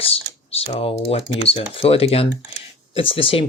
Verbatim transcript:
So let me use a fillet again. It's the same